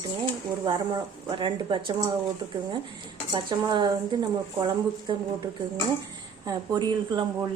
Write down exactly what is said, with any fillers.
ஒரு வரமிளகா ரெண்டு பச்சை மிளகா போட்டிருக்குங்க. பச்சை மிளகா வந்து நம்ம குழம்புக்கு தான் போட்டிருக்குங்க, பொரியலுக்கெல்லாம் போடல.